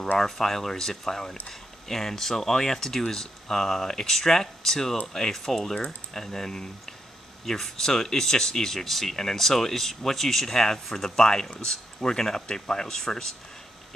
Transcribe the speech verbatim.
R A R file or a zip file in it. And so all you have to do is uh, extract to a folder, and then you're so it's just easier to see. And then so it's what you should have for the BIOS. We're gonna update BIOS first.